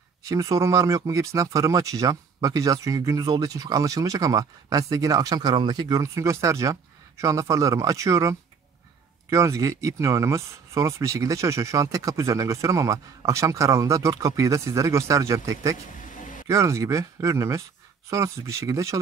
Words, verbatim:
Şimdi sorun var mı yok mu gibisinden farımı açacağım. Bakacağız çünkü gündüz olduğu için çok anlaşılmayacak ama ben size yine akşam karanlığındaki görüntüsünü göstereceğim. Şu anda farlarımı açıyorum. Gördüğünüz gibi ipneonumuz sorunsuz bir şekilde çalışıyor. Şu an tek kapı üzerinden gösteriyorum ama akşam karanlığında dört kapıyı da sizlere göstereceğim tek tek. Gördüğünüz gibi ürünümüz sorunsuz bir şekilde çalışıyor.